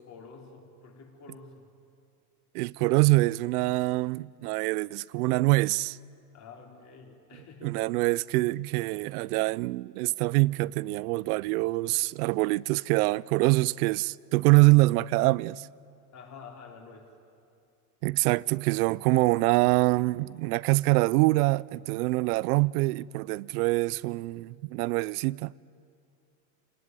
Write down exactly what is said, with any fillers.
Corozo, ¿por qué corozo? El corozo es una, a ver, es como una nuez. Ah, ok. Una nuez que, que allá en esta finca teníamos varios arbolitos que daban corozos, que es, ¿tú conoces las macadamias? Ajá, ajá, la nuez. Exacto, que son como una, una cáscara dura, entonces uno la rompe y por dentro es un- una nuececita.